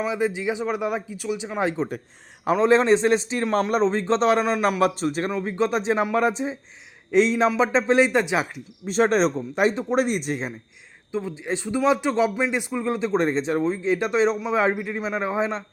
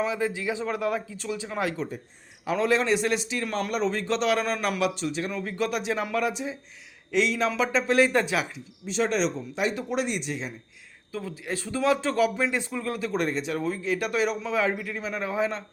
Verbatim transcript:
আমাদের জিজ্ঞাসা করে দাদা কী চলছে এখন হাইকোর্টে, আমরা বলি এখন এসএলএসটির মামলার অভিজ্ঞতা বাড়ানোর নাম্বার চলছে, এখানে অভিজ্ঞতার যে নাম্বার আছে এই নাম্বারটা পেলেই তার চাকরি, বিষয়টা এরকম, তাই তো করে দিয়েছে এখানে। তো শুধুমাত্র গভর্নমেন্ট স্কুলগুলোতে করে রেখেছে, আর ওই এটা তো এরকমভাবে আরবিটারি ম্যানারে হয় না।